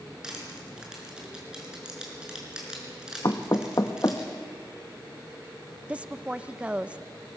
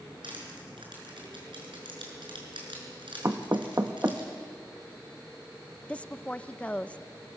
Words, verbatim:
This before he goes.